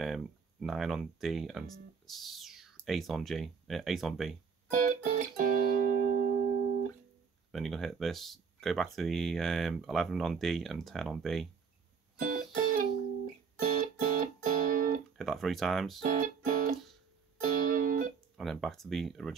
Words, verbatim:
um, nine on D and eighth on G, uh, eighth on B. Then you're gonna hit this, go back to the um, eleven on D and ten on B. Hit that three times, and then back to the original.